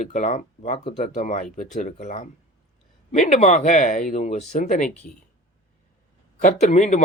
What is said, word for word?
இருக்கலாம், வாக்குத்தத்தமாய் பெற்றிருக்கலாம். மீண்டுமாக இது உங்கள் சிந்தனைக்கு கர்த்தர் மீண்டும்